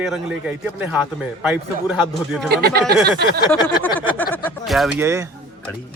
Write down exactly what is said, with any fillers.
रंग लेके आई थी अपने हाथ में, पाइप से पूरे हाथ धो दिए थे मैंने। क्या भैया ये? कड़ी